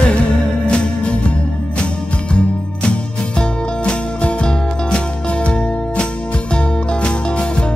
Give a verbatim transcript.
(no speech)